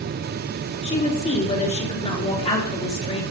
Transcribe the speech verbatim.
She would see whether she could not walk out of the street.